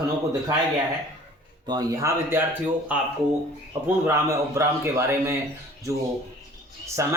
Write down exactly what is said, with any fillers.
स्थानों को दिखाया गया है। तो यहाँ विद्यार्थियों आपको अपूर्ण विराम और उपविराम के बारे में जो समय